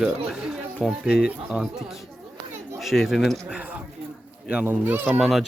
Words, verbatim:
Pompei antik şehrinin yanılmıyorsam ana